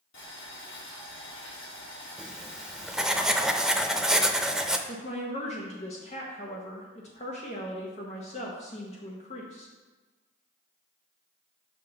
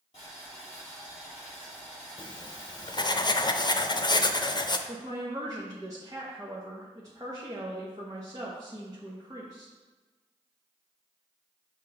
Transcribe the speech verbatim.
With my aversion to this cat, however, its partiality for myself seemed to increase.